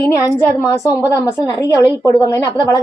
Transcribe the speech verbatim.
இனி அஞ்சாவது மாசம் ஒன்பதாம் மாசம் நிறைய விளையல் போடுவாங்க. அப்பதான்